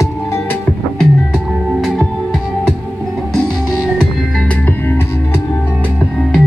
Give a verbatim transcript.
(no speech)